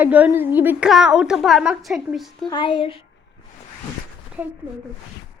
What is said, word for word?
Gördüğünüz gibi Kaan orta parmak çekmişti. Hayır. Çekmedim.